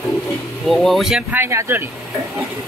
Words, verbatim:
我我我先拍一下这里。